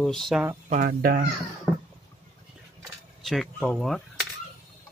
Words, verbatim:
Sa pada check power